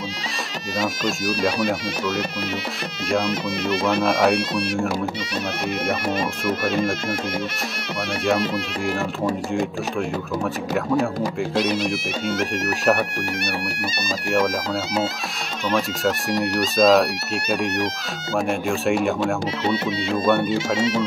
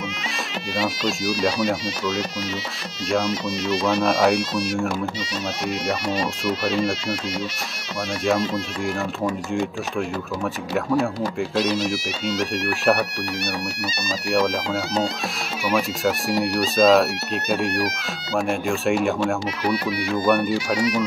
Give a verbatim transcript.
Irans Pojo, Lehmo Lehmo Prole Kunju, Jam Kunju, Wana Ail Kunju, Romahi Kumati, Lehmo, so Harin Lakshan Kuju, Wana Jam Kunju, and Ton Tostoju, Romatic Lehmo Lehmo, Pekarino, Peking, the Shahat Kunju, Romahi Kumatia, Lehmo Lehmo, Romatic Sassing, Yusa, Kekari, Wana Dosai, Lehmo Lehmo, Kunju, One, Parin.